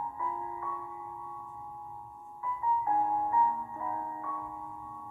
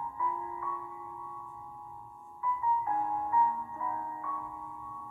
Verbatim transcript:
(no speech)